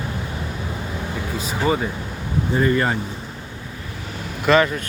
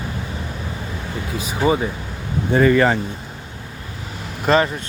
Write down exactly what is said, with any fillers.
Такі сходи дерев'яні. Кажуть,